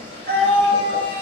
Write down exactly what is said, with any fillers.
(no speech)